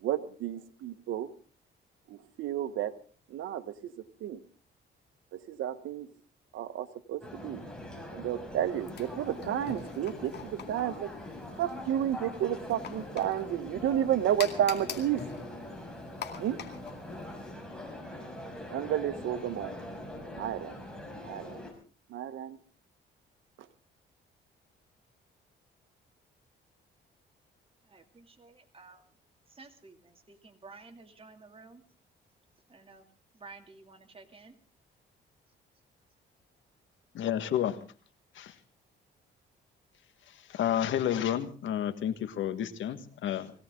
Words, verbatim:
with these people who feel that, no, this is a thing. This is how things are, are supposed to be. And they'll tell you, get with the times, dude, get with the times. Like, fuck you and get with the fucking times. And you don't even know what time it is. Hmm? Nonetheless, so the more. Alright. Maran. I appreciate it. Um, since we've been speaking, Brian has joined the room. I don't know, Brian, do you want to check in? Yeah, sure. Uh, hello, everyone. Uh, thank you for this chance. Uh,